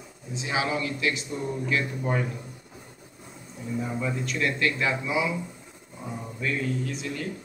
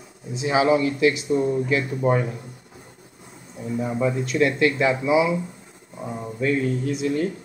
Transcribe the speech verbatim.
and see how long it takes to get to boiling. And uh, but it shouldn't take that long, uh, very easily.